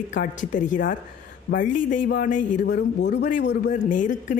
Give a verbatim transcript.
காட்சி தருகிறார். வள்ளி தெய்வானை இருவரும் ஒருவரை ஒருவர் நேருக்கு